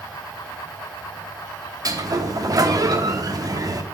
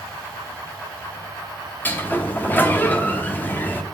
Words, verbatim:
(no speech)